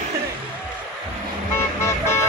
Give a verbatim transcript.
(no speech)